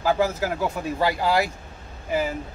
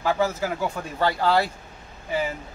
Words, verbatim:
My brother's going to go for the right eye, and